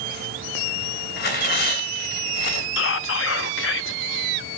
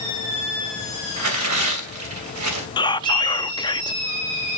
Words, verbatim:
Flat tire rocket.